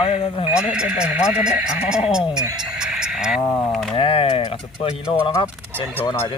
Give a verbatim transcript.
หัวเลยเป็นแต่หัวตัวนี้อ้าวอ๋อเนี่ยกับซุปเปอร์ฮีโร่แล้วครับเต้นโชว์หน่อย